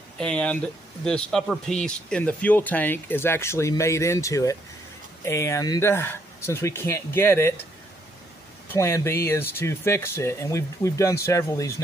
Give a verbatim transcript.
and this upper piece in the fuel tank is actually made into it. And uh, since we can't get it, plan B is to fix it. And we've, we've done several of these